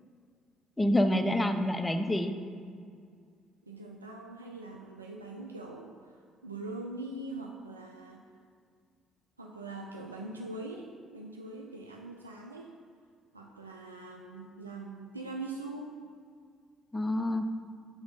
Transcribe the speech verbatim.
Bình thường mày sẽ làm loại bánh gì? Bình thường tao hay làm mấy bánh kiểu brownie hoặc là hoặc là kiểu bánh chuối ấy, bánh chuối để ăn sáng ấy, hoặc là làm tiramisu. À,